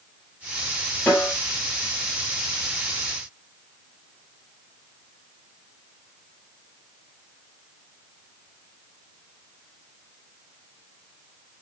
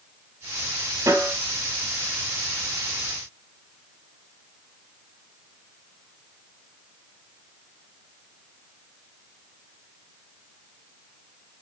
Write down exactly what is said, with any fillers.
(no speech)